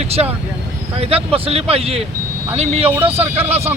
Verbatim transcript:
शिक्षा कायद्यात बसली पाहिजे आणि मी एवढं सरकारला सांग